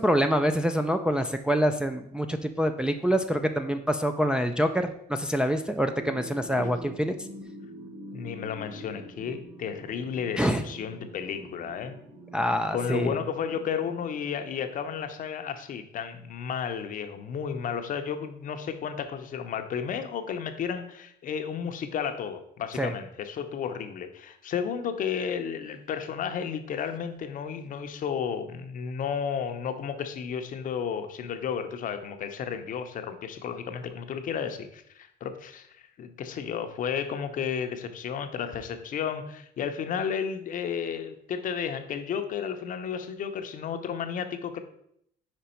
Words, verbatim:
problema a veces eso, ¿no? Con las secuelas en mucho tipo de películas. Creo que también pasó con la del Joker. No sé si la viste, ahorita que mencionas a Joaquín Phoenix. Ni me lo menciones. Qué terrible decepción de película, ¿eh? Ah, con sí. Lo bueno que fue Joker uno y, y acaban la saga así, tan mal, viejo, muy mal. O sea, yo no sé cuántas cosas hicieron mal. Primero, que le metieran eh, un musical a todo, básicamente. Sí. Eso estuvo horrible. Segundo, que el, el personaje literalmente no, no hizo, no, no como que siguió siendo, siendo el Joker, tú sabes, como que él se rindió, se rompió psicológicamente, como tú le quieras decir. Pero, qué sé yo, fue como que decepción tras decepción, y al final él, eh, ¿qué te deja? Que el Joker al final no iba a ser Joker, sino otro maniático que